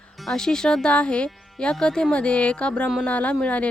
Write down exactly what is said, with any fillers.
अशी श्रद्धा आहे. या कथेमध्ये एका ब्राह्मणाला मिळालेल्या